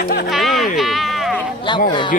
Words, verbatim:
ค่ะเรา